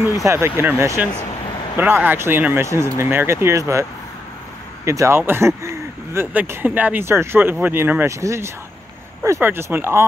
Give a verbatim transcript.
Movies have like intermissions, but not actually intermissions in the American theaters, but you can tell. the, the kidnapping started shortly before the intermission because the first part just went on.